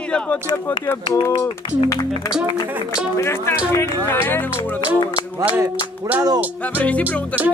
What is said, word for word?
Tiempo, tiempo, tiempo. Pero está bien, ¿eh? Tengo uno, tengo uno. Vale, jurado. Pero ¿y si preguntas?